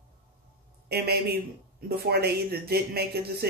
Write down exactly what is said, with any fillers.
and maybe before they either didn't make a decision